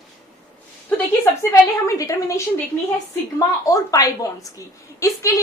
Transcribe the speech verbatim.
तो देखिए सबसे पहले हमें डिटर्मिनेशन देखनी है सिग्मा और पाई बॉन्ड्स की। इसके लिए